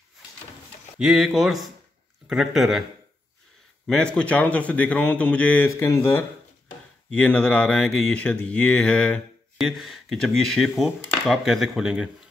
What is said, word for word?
ये एक और कनेक्टर है, मैं इसको चारों तरफ से देख रहा हूँ तो मुझे इसके अंदर ये नज़र आ रहा है कि ये शायद ये है कि जब ये शेप हो तो आप कैसे खोलेंगे।